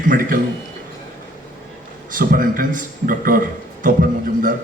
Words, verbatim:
Medical Superintendent Doctor Topan Majumdar,